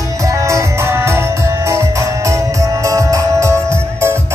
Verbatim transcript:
(no speech)